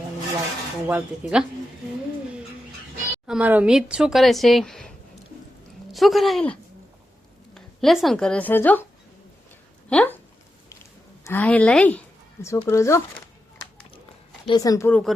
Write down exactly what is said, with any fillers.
હું વાવતી હતી કા અમારો મિત શું કરે છે શું કરાયેલા લેસન કરે છે જો હે હા એ લઈ છોકરો જો લેસન પૂરું